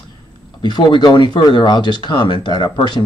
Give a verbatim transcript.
Before we go any further, I'll just comment that a person